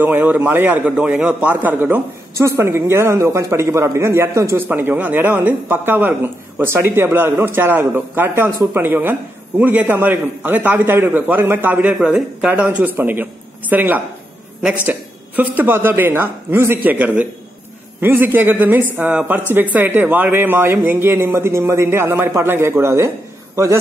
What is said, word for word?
ஒரு மலையா இருக்கட்டும், எங்க ஒரு பார்க்கா இருக்கட்டும் சூஸ் பண்ணிக்கோங்க. இங்க தான் வந்து உட்காந்து படிக்க போறோம் அப்படின்னா அந்த இடத்த சூஸ் பண்ணிக்கோங்க. அந்த இடம் வந்து பக்காவா இருக்கணும். ஒரு ஸ்டடி டேபிளா இருக்கட்டும், ஒரு சேரா இருக்கட்டும், கரெக்டா வந்து சூட் பண்ணிக்கோங்க. உங்களுக்கு ஏற்ற மாதிரி இருக்கணும். அங்கே தாவி தாவிட கூடாது, குறைக்க மாதிரி தாவிடே இருக்கக்கூடாது. கரெக்டா வந்து சூஸ் பண்ணிக்கணும். சரிங்களா? நெக்ஸ்ட் பிப்த் பார்த்தோம் அப்படின்னா மியூசிக் கேட்கறது. மியூசிக் கேட்கறது மீன்ஸ் படிச்சு வெக்ஸ் ஆயிட்டு வாழ்வே மாயம் எங்கே நிம்மதி நிம்மதிண்டு அந்த மாதிரி பாட்டுலாம் கேட்கக்கூடாது.